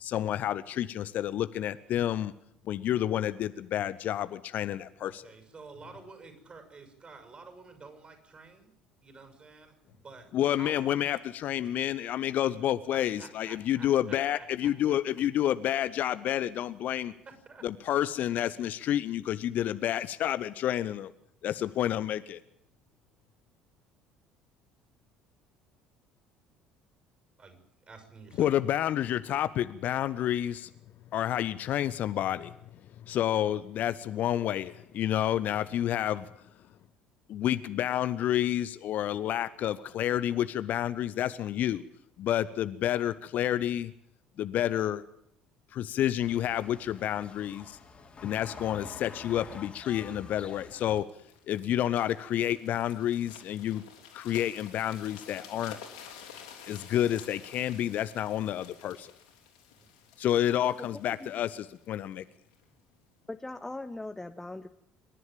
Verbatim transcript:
someone how to treat you instead of looking at them when you're the one that did the bad job with training that person. Okay, so a lot of women, hey Scott, a lot of women don't like train. You know what I'm saying? But well, men, women have to train men. I mean, it goes both ways. Like if you do a bad, if you do a, if you do a bad job at it, don't blame the person that's mistreating you because you did a bad job at training them. That's the point I'm making. Like asking yourself. Well, the boundaries, your topic, boundaries are how you train somebody. So that's one way, you know. Now, if you have weak boundaries or a lack of clarity with your boundaries, that's on you. But the better clarity, the better precision you have with your boundaries, and that's going to set you up to be treated in a better way. So if you don't know how to create boundaries and you creating boundaries that aren't as good as they can be, that's not on the other person. So it all comes back to us is the point I'm making. But y'all all know that boundaries